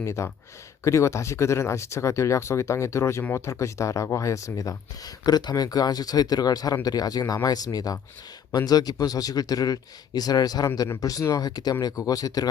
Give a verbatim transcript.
입니다. 그리고 다시 그들은 안식처가 될 약속의 땅에 들어오지 못할 것이다 라고 하였습니다. 그렇다면 그 안식처에 들어갈 사람들이 아직 남아있습니다. 먼저 기쁜 소식을 들을 이스라엘 사람들은 불순종했기 때문에 그곳에 들어갈